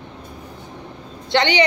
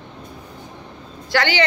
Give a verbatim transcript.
चलिए